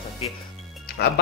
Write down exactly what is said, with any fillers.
tapi